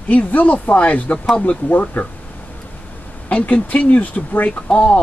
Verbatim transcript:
He vilifies the public worker and continues to break all